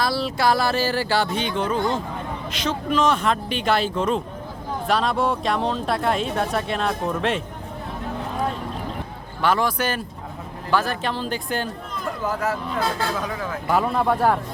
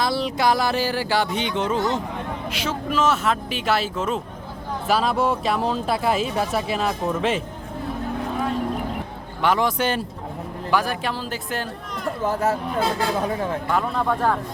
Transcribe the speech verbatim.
লাল কালারের গাভী গরু, শুকনো হাড্ডি গাই গরু, জানাবো কেমন টাকায় বেচা কেনা করবে। ভালো আছেন? বাজার কেমন দেখছেন? ভালো না বাজার?